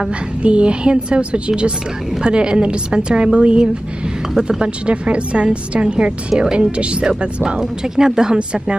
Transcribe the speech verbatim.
The hand soaps, which you just put it in the dispenser, I believe, with a bunch of different scents down here too, and dish soap as well. I'm checking out the home stuff now.